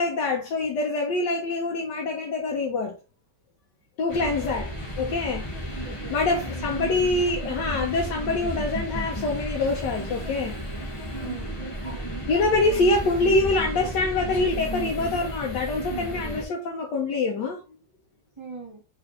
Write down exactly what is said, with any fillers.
like that. So there is every likelihood he might again take a rebirth to cleanse that. Okay. But if somebody, huh, there's somebody who doesn't have so many doshas, okay. You know, when you see a kundli, you will understand whether he'll take a rebirth or not. That also can be understood from a kundli, you know. Hmm.